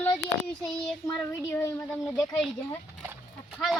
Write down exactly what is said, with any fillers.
Technology આવી છે, એ એક મારો વિડીયો એમાં તમને દેખાડી જાય. ખાલા